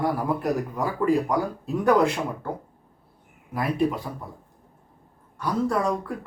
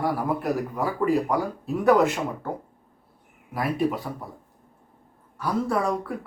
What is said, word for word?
ஆனால் நமக்கு அதுக்கு வரக்கூடிய பலன் இந்த வருஷம் மட்டும் நைன்டி பர்சன்ட் பலன். அந்த அளவுக்கு